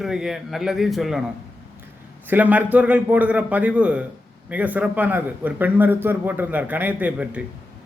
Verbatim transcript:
நல்லதையும் சொல்லணும். சில மருத்துவர்கள் போடுகிற பதிவு மிக சிறப்பானது. ஒரு பெண் மருத்துவர் போட்டிருந்தார் கணையத்தை பற்றி.